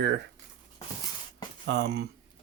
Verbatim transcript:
here. Um,